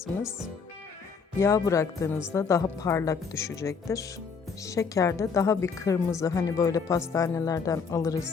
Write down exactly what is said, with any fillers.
Yağ bıraktığınızda daha parlak düşecektir. Şeker de daha bir kırmızı, hani böyle pastanelerden alırız